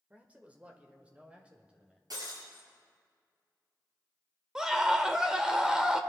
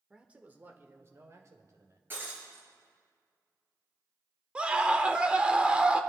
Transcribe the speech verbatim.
Perhaps it was lucky there was no accident to the men.